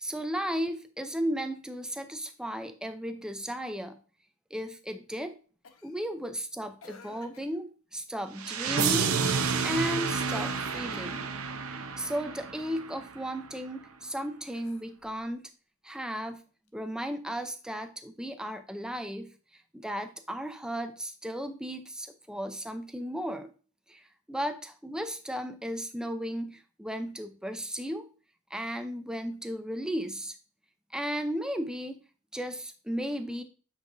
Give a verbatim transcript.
So life isn't meant to satisfy every desire. If it did, we would stop evolving, stop dreaming, and stop feeling. So the ache of wanting something we can't have remind us that we are alive, that our heart still beats for something more. But wisdom is knowing when to pursue and when to release. And maybe, just maybe,